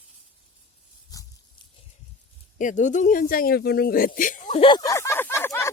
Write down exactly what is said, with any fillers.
야, 노동 현장을 보는 것 같아.